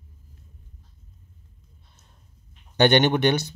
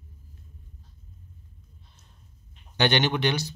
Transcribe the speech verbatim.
As any details